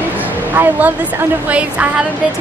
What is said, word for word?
I love the sound of waves. I haven't been to